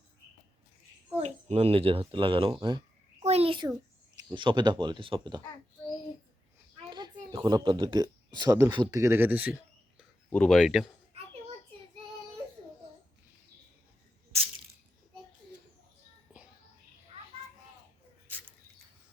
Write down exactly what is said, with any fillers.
না নিজের হাতে লাগানো। হ্যাঁ কই লিচু সফেদা ফল, এটা সফেদা। এখন আপনাদেরকে ছাদের উপর থেকে দেখাইতেছি পুরো বাড়িটা।